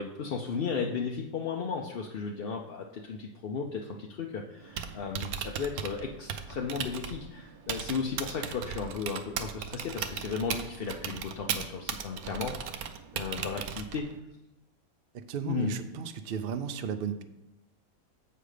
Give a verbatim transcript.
Il peut s'en souvenir et être bénéfique pour moi à un moment, si tu vois ce que je veux dire, hein. Bah, peut-être une petite promo, peut-être un petit truc, euh, ça peut être extrêmement bénéfique. Euh, c'est aussi pour ça que, tu vois, que je suis un peu, un peu, un peu stressé, parce que c'est vraiment lui qui fait la pluie de beau temps sur le site, hein, clairement, euh, dans l'activité. Exactement, mais mmh. je pense que tu es vraiment sur la bonne piste.